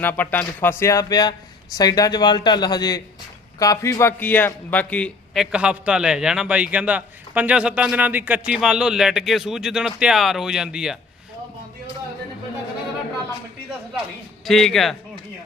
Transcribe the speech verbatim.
ਨਾ ਪੱਟਾਂ 'ਚ ਫਸਿਆ ਪਿਆ। ਸਾਈਡਾਂ 'ਚ ਵਾਲ ਢੱਲ ਹਜੇ ਕਾਫੀ ਬਾਕੀ ਆ, ਬਾਕੀ ਇੱਕ ਹਫ਼ਤਾ ਲੈ ਜਾਣਾ ਬਾਈ ਕਹਿੰਦਾ। ਪੰਜਾਂ ਸੱਤਾਂ ਦਿਨਾਂ ਦੀ ਕੱਚੀ ਮੰਨ ਲਓ ਲਿਟ ਕੇ ਸੂਹ ਜਿੱਦਣ ਤਿਆਰ ਹੋ ਜਾਂਦੀ ਆ। ਠੀਕ ਹੈ।